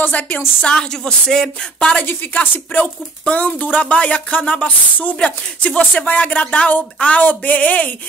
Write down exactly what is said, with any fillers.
vai pensar de você. Para de ficar se preocupando, urabaia, canaba súbria, se você vai agradar a O B. Ei,